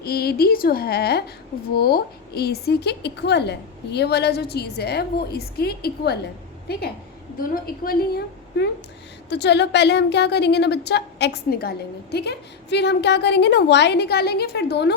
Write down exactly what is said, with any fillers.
A D जो है वो ए सी के इक्वल है, ये वाला जो चीज़ है वो इसके इक्वल है, ठीक है, दोनों इक्वल ही हैं। हम्म तो चलो पहले हम क्या करेंगे ना बच्चा, x निकालेंगे, ठीक है, फिर हम क्या करेंगे ना y निकालेंगे, फिर दोनों